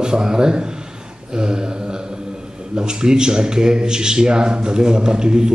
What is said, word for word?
fare. Eh, l'auspicio è che ci sia davvero da parte di tutti